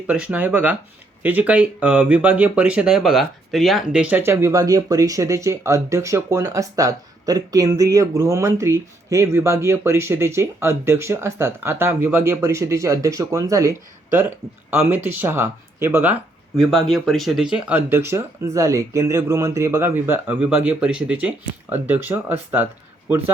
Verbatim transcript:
प्रश्न आहे बघा, हे जे काही विभागीय परिषद आहे बघा, तर या देशाच्या विभागीय परिषदेचे अध्यक्ष कोण असतात, तर केंद्रीय गृहमंत्री हे विभागीय परिषदेचे अध्यक्ष असतात. आता विभागीय परिषदेचे अध्यक्ष कोण झाले, तर अमित शहा हे बघा विभागीय परिषदेचे अध्यक्ष झाले. केंद्रीय गृहमंत्री हे बघा विभा विभागीय परिषदेचे अध्यक्ष असतात. पुढचा